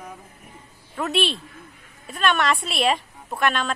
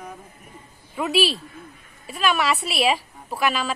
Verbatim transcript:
Rudy. Itu nama asli ya, bukan nama